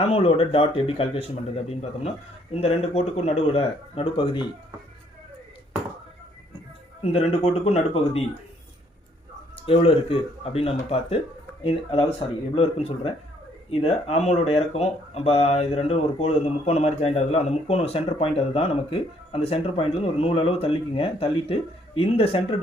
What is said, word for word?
சாமுவலோட dot எப்படி calculation பண்ணுறது அப்படின்னு பார்த்தோம்னா இந்த ரெண்டு கோட்டுக்கும் நடுவோட நடுப்பகுதி இந்த ரெண்டு கோட்டுக்கும் நடுப்பகுதி எவ்வளோ இருக்குது அப்படின்னு நம்ம பார்த்து இது அதாவது சாரி எவ்வளோ இருக்குன்னு சொல்கிறேன். இதை ஆமோலோட இறக்கம் நம்ம இது ரெண்டும் ஒரு கோடு அந்த முக்கோணம் மாதிரி ஜாயிண்ட் ஆகுதுல அந்த முக்கோணம் சென்டர் பாயிண்ட் அதுதான் நமக்கு. அந்த சென்டர் பாயிண்ட்லேருந்து ஒரு நூல் அளவு தள்ளிக்குங்க. தள்ளிட்டு இந்த சென்டர்